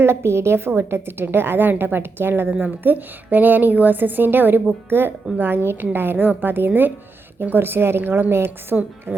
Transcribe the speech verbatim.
ഉള്ള P D F വിട്ടെത്തിയിട്ടുണ്ട്. അതാണ് കേട്ടോ പഠിക്കാനുള്ളത് നമുക്ക്. പിന്നെ ഞാൻ യു എസ് എസിൻ്റെ ഒരു ബുക്ക് വാങ്ങിയിട്ടുണ്ടായിരുന്നു. അപ്പോൾ അതിൽ നിന്ന് ഞാൻ കുറച്ച് കാര്യങ്ങളും മാത്സും